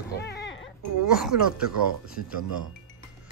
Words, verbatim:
動くなってかしんちゃんな。